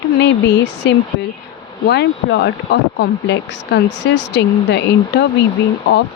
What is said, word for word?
may be simple, one plot or complex, consisting the interweaving of